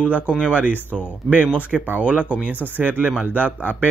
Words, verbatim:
duda con Evaristo. Vemos que Paola comienza a hacerle maldad a Pedro.